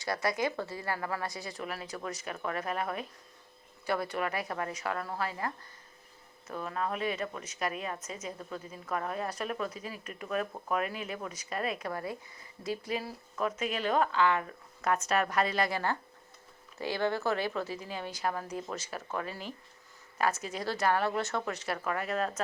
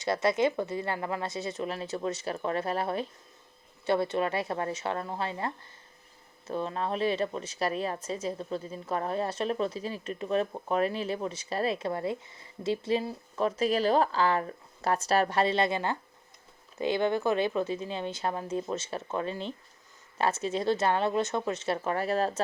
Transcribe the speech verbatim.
থাকে প্রতিদিন রান্নাবান্না শেষে চুলা নিচু পরিষ্কার করে ফেলা হয়, তবে চুলাটা একেবারে সরানো হয় না। তো না হলেও এটা পরিষ্কারই আছে যেহেতু প্রতিদিন করা হয়। আসলে প্রতিদিন একটু একটু করে করে নিলে পরিষ্কার একেবারে ডিপ ক্লিন করতে গেলেও আর কাজটা আর ভারী লাগে না। তো এভাবে করে প্রতিদিনই আমি সাবান দিয়ে পরিষ্কার করে নিই। আজকে যেহেতু জানালাগুলো সব পরিষ্কার করা